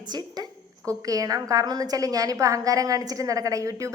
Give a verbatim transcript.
വെച്ചിട്ട് കുക്ക് ചെയ്യണം. കാരണം എന്ന് വെച്ചാൽ ഞാനിപ്പോൾ അഹങ്കാരം കാണിച്ചിട്ട് നടക്കട്ടെ യൂട്യൂബ്